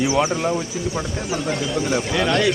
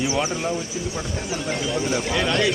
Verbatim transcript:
ఈ వాటర్ లా వచ్చింది పడితే మనకు ఇబ్బంది లేకపోతే